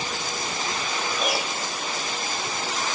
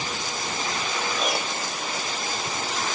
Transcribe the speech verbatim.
(no speech)